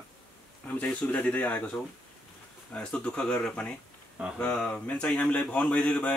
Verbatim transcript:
हामी चाहिँ सुविधा दिँदै आएको छौं यस्तो दुःख गरेर पनि र मेन चाहिँ हामीलाई भवन भइदिएको भए